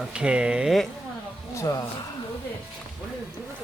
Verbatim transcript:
오케이. 자.